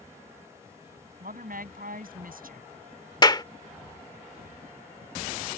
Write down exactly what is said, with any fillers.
Mother Magpie's Mischief.